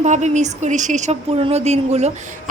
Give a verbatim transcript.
ভাবে মিস করি সেই সব পুরনো দিনগুলো।